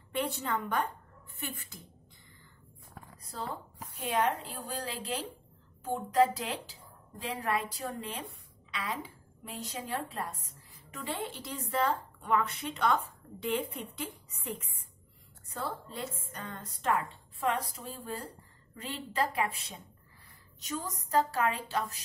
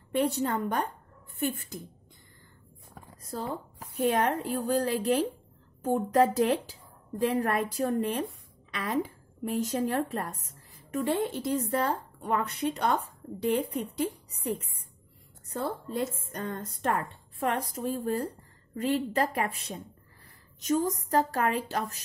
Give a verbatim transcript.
page number fifty. So here you will again put the date, then write your name and mention your class. Today it is the worksheet of day fifty-six. So let's uh, start. First we will read the caption. Choose the correct option.